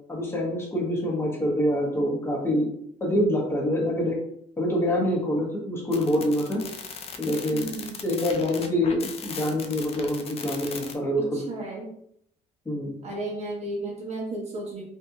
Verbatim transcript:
अभी सैनिक स्कूल भी इसमें मर्ज कर दिया है, तो काफ़ी अजीब लगता है। मुझे जाके देख अभी तो गया नहीं कॉलेज स्कूल बहुत दिनों से, लेकिन एक बार जाने की जाने की मतलब उनकी प्लानिंग है पर है बिल्कुल। अच्छा है। हुँ। अरे मैं भी मैं तो मैं खुद सोच रही हूँ